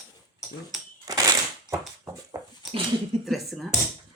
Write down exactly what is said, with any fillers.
Tres nga.